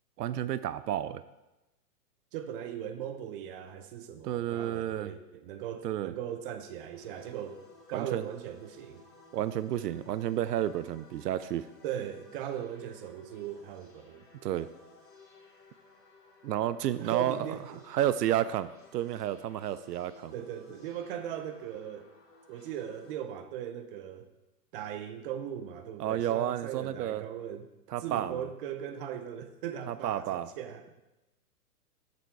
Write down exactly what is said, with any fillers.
完全被打爆哎。就本来以为 Mobley 啊还是什么 对对 Garland 对会能够对对，能够站起来一下，结果 完 Garland 全完全不行。完全不行，完全被 Haliburton 比下去。对，Garland 完全守不住 Haliburton。对，然后进，然后还有 Siakam， 对面还有他们还有 Siakam。对对对，你有没有看到那个？我记得六马队那个打赢公路嘛，对不对？哦，有啊，你说那个他爸哥跟哈利芬他爸爸。